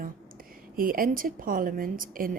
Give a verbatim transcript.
He entered Parliament in